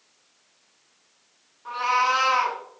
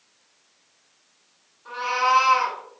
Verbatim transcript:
(no speech)